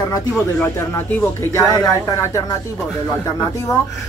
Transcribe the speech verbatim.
alternativo de lo alternativo, que ya claro. era tan alternativo de lo alternativo.